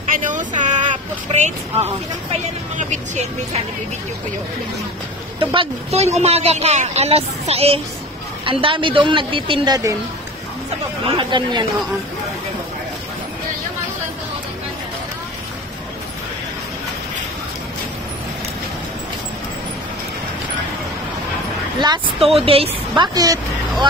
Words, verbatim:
Ano, sa footprints, sinampayan ng mga bedsheet, may sana may video ko yun. Pag tuwing umaga ka, alas sais, ang dami doong nagtitinda din. Mga ganyan, oo. Last two days, bakit?